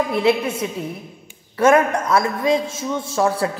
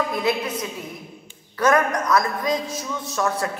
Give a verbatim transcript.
of electricity, current always choose short circuit.